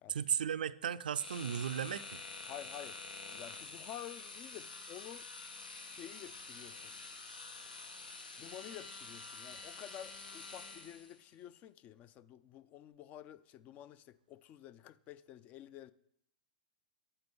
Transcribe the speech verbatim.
Yani, Tütsülemekten kastın mühürlemek mi? hayır hayır. Yani işte buhar değil de onun şeyiyle pişiriyorsun. Dumanıyla pişiriyorsun. Yani o kadar ufak bir derecede pişiriyorsun ki mesela du- bu onun buharı işte dumanı işte otuz derece, kırk beş derece, elli derece